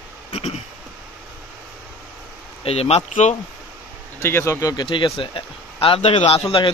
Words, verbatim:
এই যে মাত্র ঠিক আছে ওকে ওকে ঠিক আছে আর দেখে দাও আসল দেখে